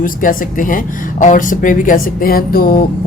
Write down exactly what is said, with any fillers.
Use कह सकते हैं और स्प्रे भी कह सकते हैं। तो